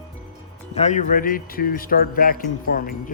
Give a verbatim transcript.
Now you're ready to start vacuum forming.